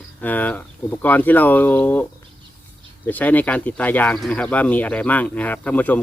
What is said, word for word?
อุปกรณ์ที่เราจะใช้ในการติดตายางนะครับว่ามีอะไรบ้างนะครับท่านผู้ชม